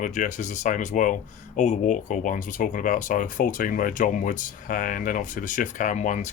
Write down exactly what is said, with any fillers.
Node.js is the same as well. All the waterfall ones we're talking about, so fourteen red onwards, and then obviously the shift cam ones